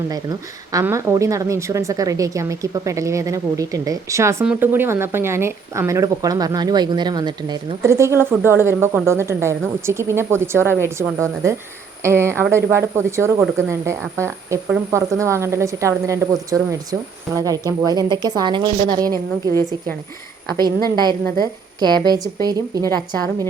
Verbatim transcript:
ഉണ്ടായിരുന്നു. അമ്മ ഓടി നടന്ന് ഇൻഷുറൻസ് ഒക്കെ റെഡിയാക്കി. അമ്മയ്ക്ക് ഇപ്പോൾ പെടലി വേദന കൂടിയിട്ടുണ്ട്. ശ്വാസം മുട്ടും കൂടി വന്നപ്പോൾ ഞാൻ അമ്മനോട് പൊക്കോളം പറഞ്ഞു. അതിന് വൈകുന്നേരം വന്നിട്ടുണ്ടായിരുന്നു. ഇത്രത്തേക്കുള്ള ഫുഡ് അവൾ വരുമ്പോൾ കൊണ്ടുവന്നിട്ടുണ്ടായിരുന്നു. ഉച്ചയ്ക്ക് പിന്നെ പൊതിച്ചോറാണ് മേടിച്ച് കൊണ്ടുവന്നത്. അവിടെ ഒരുപാട് പൊതിച്ചോറ് കൊടുക്കുന്നുണ്ട്. അപ്പോൾ എപ്പോഴും പുറത്തുനിന്ന് വാങ്ങണ്ടല്ലോ വെച്ചിട്ട് അവിടെ നിന്ന് രണ്ട് പൊതിച്ചോറ് മേടിച്ചു. ഞങ്ങൾ കഴിക്കാൻ പോകും. അതിൽ എന്തൊക്കെ സാധനങ്ങളുണ്ടെന്ന് അറിയാൻ എന്നും ക്യൂരിയോസിറ്റിയാണ്. അപ്പോൾ ഇന്നുണ്ടായിരുന്നത് ക്യാബേജ് ഉപ്പേരിയും പിന്നെ ഒരു അച്ചാറും പിന്നെ